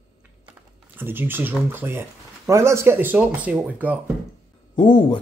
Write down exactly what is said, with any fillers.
And the juices run clear. Right, let's get this open and see what we've got. Ooh,